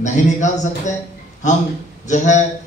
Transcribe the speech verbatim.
नहीं निकाल सकते। हम जो है